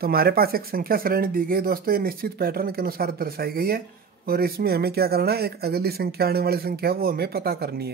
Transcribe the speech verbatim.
तो हमारे पास एक संख्या श्रेणी दी गई दोस्तों, ये निश्चित पैटर्न के अनुसार दर्शाई गई है और इसमें हमें क्या करना है, एक अगली संख्या आने वाली संख्या वो हमें पता करनी है।